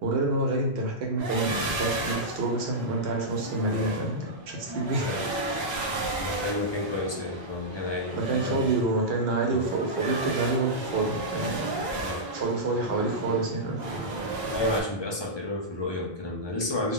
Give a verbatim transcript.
وغير إن هو غالي أنت محتاج إن أنت برضه تعرف تجيب فطار مثلًا تبقى أنت عايش في وسط المدينة فاهم، مش هتستفيد بيه. حلو مكان كويس يعني آه، مكان عالي. مكان فاضي ومكان عالي وف وفضيل كده عالي وهو فاضي يعني فاضي فاضي حواليك خالص يعني. أيوه عشان بيأثّر تقريبًا في الرؤية والكلام ده، لسه ما عنديش